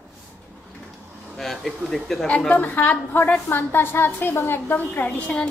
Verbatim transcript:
একটু দেখতে থাকুন। একদম হাত ভরাট মানতাসা আছে এবং একদম ট্র্যাডিশনাল